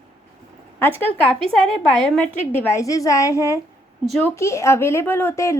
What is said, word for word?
आजकल काफ़ी सारे बायोमेट्रिक डिवाइसेस आए हैं जो कि अवेलेबल होते हैं